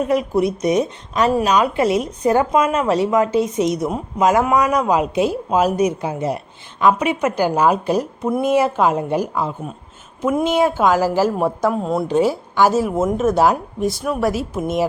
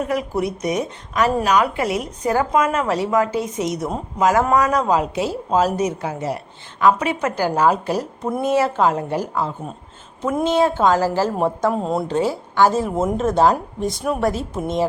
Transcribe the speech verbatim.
குறித்து அந்நாட்களில் சிறப்பான வழிபாட்டை செய்தும் வளமான வாழ்க்கை வாழ்ந்திருக்காங்க. அப்படிப்பட்ட நாட்கள் புண்ணிய காலங்கள் ஆகும். புண்ணிய காலங்கள் மொத்தம் மூன்று. அதில் ஒன்றுதான் விஷ்ணுபதி புண்ணிய